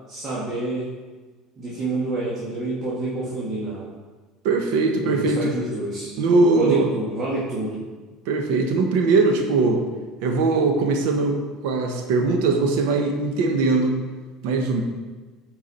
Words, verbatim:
saber de que mundo é, entendeu? E pode nem confundir nada. Perfeito, perfeito. Dos dois. No... Pode tudo, vale tudo. Perfeito. No primeiro, tipo, eu vou começando com as perguntas, você vai entendendo mais um.